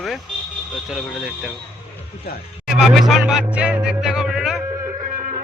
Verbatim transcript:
তো চলো ভিডিও দেখতে হবে। বাবু সাউন্ড বাজছে, দেখতে হবে ভিডিওটা।